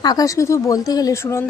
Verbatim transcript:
আকাশ কিছু বলতে গেলে সুনন্দা